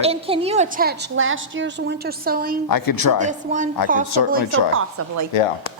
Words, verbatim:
And can you attach last year's winter sewing? I can try. To this one? I can certainly try. Possibly. Yeah.